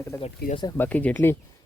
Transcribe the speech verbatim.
cut કી જશે, બાકી જેટલી